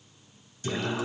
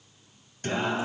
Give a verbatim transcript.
Yeah.